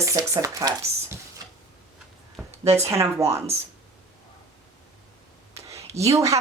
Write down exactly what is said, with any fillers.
Six of Cups. The Ten of Wands. You have